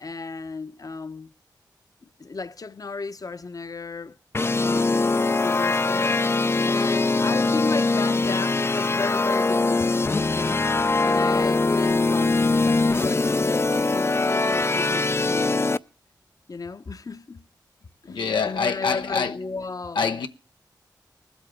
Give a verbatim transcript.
and um, like Chuck Norris, Schwarzenegger. I think like Van Damme is like very very good, and I didn't thought that you know. Yeah, And I, I, I, like, I, wow. I, gi-